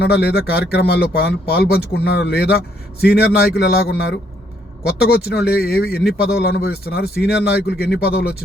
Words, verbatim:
లేదా కార్యక్రమాల్లో పాల్పంచుకుంటున్నారో లేదా సీనియర్ నాయకులు ఎలాగున్నారు, కొత్తగా వచ్చిన వాళ్ళు ఏ ఎన్ని పదవులు అనుభవిస్తున్నారు, సీనియర్ నాయకులకి ఎన్ని పదవులు వచ్చినాయి.